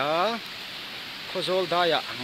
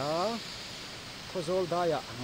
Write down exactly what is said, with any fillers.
Khozol daya